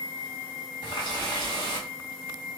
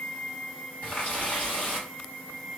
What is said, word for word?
(no speech)